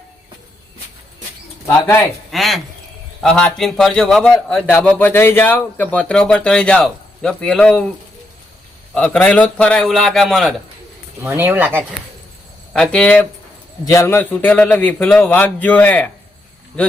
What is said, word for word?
બાગાઈ હા હાથવીને ફરજો બરાબર. ધાબા પર ચડી જાઓ કે પથરો પર ચડી જાઓ. જો પેલો અકરાયેલો જ ફરાય એવું લાગે મને. મને એવું લાગે છે કે જેલમાં છૂટેલો એટલે વિફેલો વાઘ જો હે. જો